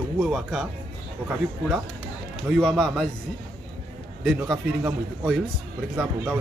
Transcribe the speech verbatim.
uwe waka okabikula no yuwama amazzi then okafiringa with oils for example ngawe